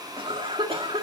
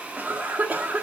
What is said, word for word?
(no speech)